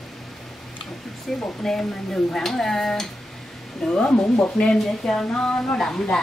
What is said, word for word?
Một chút xíu bột nêm, đường khoảng uh, nửa muỗng bột nêm để cho nó nó đậm đà.